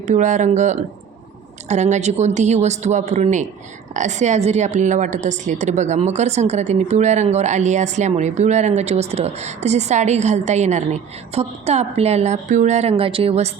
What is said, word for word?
पिवळा रंग रंगाची कोणतीही वस्तू वापरू नये असे जरी आपल्याला वाटत असले तरी बघा, मकर संक्रांतीने पिवळ्या रंगावर आली असल्यामुळे पिवळ्या रंगाचे वस्त्र तसे साडी घालता येणार नाही. फक्त आपल्याला पिवळ्या रंगाचे वस्त्र